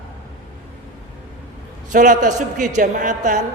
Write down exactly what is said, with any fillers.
Sholat subhi jama'atan